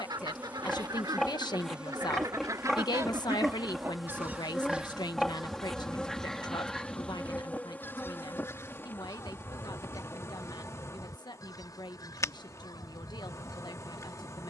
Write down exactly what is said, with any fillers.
I should think you'd be ashamed of yourself. He gave a sigh of relief when he saw Grace and a strange man approaching the truck, the wagon and the plate between them. Anyway, they pulled out the deaf and dumb man, who had certainly been brave and patient during the ordeal, although he had uttered the